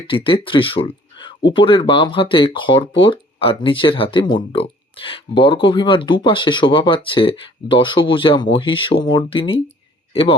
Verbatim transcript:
একটিতে ত্রিশূল, উপরের বাম হাতে খড়পর আর নিচের হাতে মুন্ড। বর্গভীমার দুপাশে শোভা পাচ্ছে দশভুজা মহিষমর্দিনী এবং